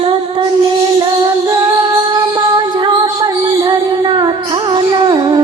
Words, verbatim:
तने लगा माझ्या पंढरीनाथान